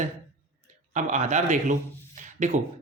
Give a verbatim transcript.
अब आधार देख लो। देखो